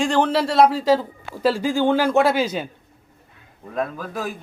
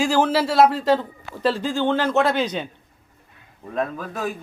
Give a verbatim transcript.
দিদি উন্নয়ন তাহলে আপনি তাহলে দিদি উন্নয়ন কটা পেয়েছেন? উন্নয়ন বলতে ওই